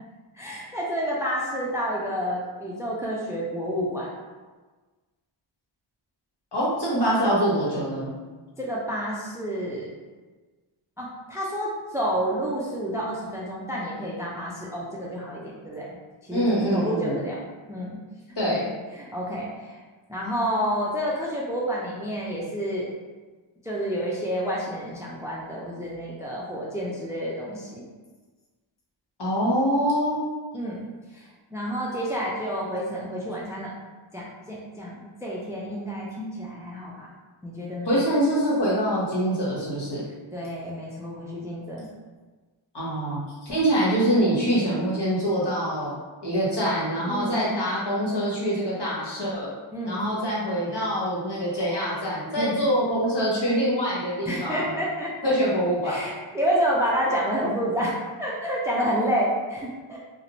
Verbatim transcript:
在这个巴士到一个宇宙科学博物馆。哦，这个巴士要坐多久呢？这个巴士，哦，他说走路十五到二十分钟，但也可以搭巴士。哦，这个就好一点，对不对？其实走路就得了。嗯，对 ，OK。然后这个科学博物馆里面也是，就是有一些外星人相关的，或是那个火箭之类的东西。哦，嗯，然后接下来就回程回去晚餐了。这样，这样，这样，这一天应该听起来还好吧？你觉得呢？回程就是回到金泽，是不是？对，没错，回去金泽。哦，听起来就是你去程会先坐到一个站，然后再搭公车去这个大社，嗯、然后再回到那个 J R 站，再坐公车去另外一个地方科学博物馆。你为什么把它讲得很复杂，讲得很累？